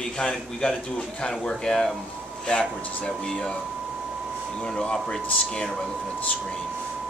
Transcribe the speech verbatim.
You kind of, we got to do what we kind of work at um, backwards, is that we, uh, we learn to operate the scanner by looking at the screen.